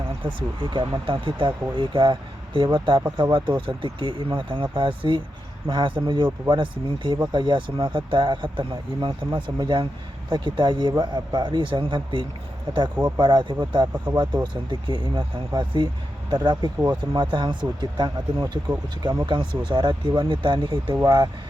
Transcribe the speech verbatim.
อันทสุเอกามันตังทิตาโกเอกาเทวตาภควโตสันติเกอิมังทังอภาสิมหาสมโยปวัณสิมิงเทวกายาสมาคตาอคัตตมะอิมังธรรมสมยังทักิตาเยวะอปะริสังคันติอัตโขปาราเทวตาภควโตสันติเกอิมังทังภาสิตระภิกขุสมาทหังสูจิตตังอตุโนชุโกอุชกามกังสูสารติวันิตานิขิตวา